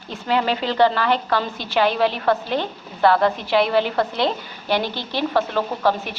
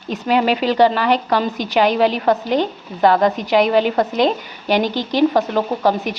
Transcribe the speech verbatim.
इसमें हमें फिल करना है कम सिंचाई वाली फसलें, ज़्यादा सिंचाई वाली फसलें, यानी कि किन फसलों को कम सिंचाई